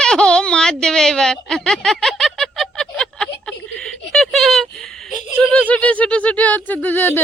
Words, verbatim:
ও মার দেবে এবার। ছুটো ছুটি ছুটো ছুটি হচ্ছে দুজনে।